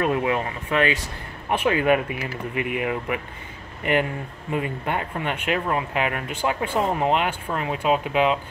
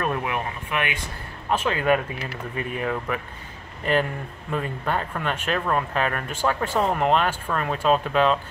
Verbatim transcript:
really well on the face. I'll show you that at the end of the video, but in moving back from that chevron pattern, just like we saw in the last frame we talked about,